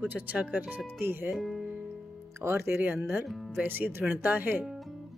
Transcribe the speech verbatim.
कुछ अच्छा कर सकती है और तेरे अंदर वैसी दृढ़ता है